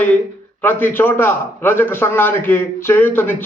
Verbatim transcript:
ప్రతి చోట రజక సంఘానికి చేయూతనిచ్చి